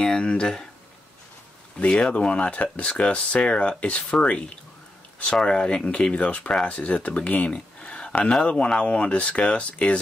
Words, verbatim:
and the other one I t discussed, Sarah, is free. Sorry I didn't give you those prices at the beginning. Another one I want to discuss is